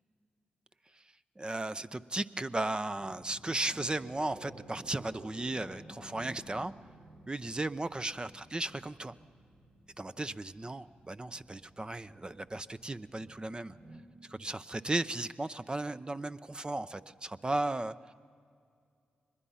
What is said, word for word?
Heu, cette optique que, ben, ce que je faisais moi, en fait, de partir vadrouiller avec trois fois rien et cetera, lui, il disait: «Moi, quand je serai retraité, je ferai comme toi» et dans ma tête, je me dis: «Non, bah, non, c'est pas du tout pareil, la la perspective n'est pas du tout la même». Parce que quand tu seras retraité, physiquement, tu seras pas dans le même confort, en fait. Tu seras pas, heu